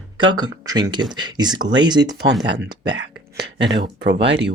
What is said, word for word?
Cocoa Trinket is a glazed fondant bag, and I will provide you